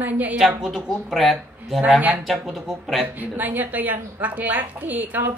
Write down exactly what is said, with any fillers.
Nanya yang cap kutu kupret, garangan cap kutu kupret gitu. Nanya ke yang laki-laki kalau